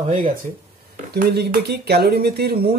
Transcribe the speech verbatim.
হয়ে গেছে তুমি লিখবে কি ক্যালোরিমেট্রির মূল